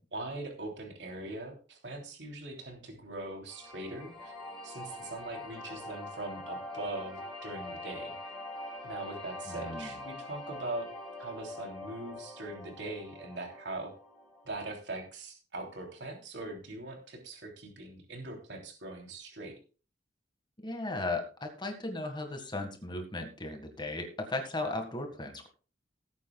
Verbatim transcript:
wide open area, plants usually tend to grow straighter since the sunlight reaches them from above during the day. Now, with that said, should we talk about how the sun moves during the day and that how that affects outdoor plants, or do you want tips for keeping indoor plants growing straight? Yeah, I'd like to know how the sun's movement during the day affects how outdoor plants grow.